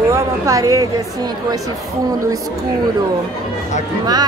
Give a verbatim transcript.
Eu amo a parede assim, com esse fundo escuro. Aqui.